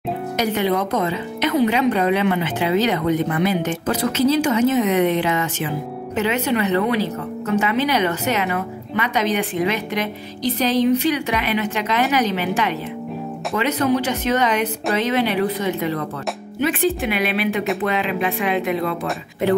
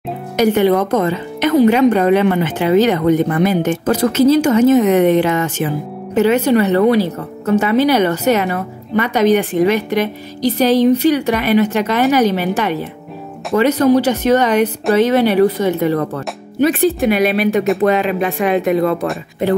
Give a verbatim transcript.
El telgopor es un gran problema en nuestras vidas últimamente por sus quinientos años de degradación. Pero eso no es lo único. Contamina el océano, mata vida silvestre y se infiltra en nuestra cadena alimentaria. Por eso muchas ciudades prohíben el uso del telgopor. No existe un elemento que pueda reemplazar al telgopor, pero